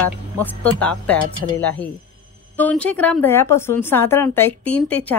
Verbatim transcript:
मस्त ताक तयार झालेला आहे। दोनशे ग्राम दह्यापासून साधारणतः एक तीन ते चार